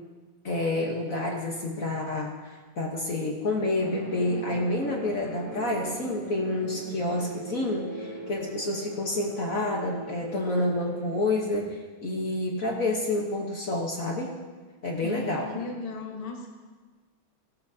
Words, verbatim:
é, lugares assim para para você comer, beber. Aí bem na beira da praia, assim, tem uns quiosquezinhos que as pessoas ficam sentadas, é, tomando alguma coisa e para ver assim o pôr do sol, sabe? É bem É, que legal. legal. Nossa,